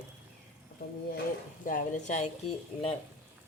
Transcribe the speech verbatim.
അപ്പം ഞാൻ രാവിലെ ചായക്ക് ഉള്ള